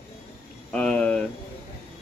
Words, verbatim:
Uh,